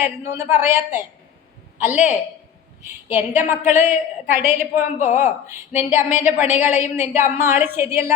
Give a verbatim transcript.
ആയിരുന്നു എന്ന് പറയാത്തെ അല്ലേ? എൻ്റെ മക്കള് കടയിൽ പോകുമ്പോ നിന്റെ അമ്മേന്റെ പണി കളയും, നിന്റെ അമ്മ ആള് ശരിയല്ല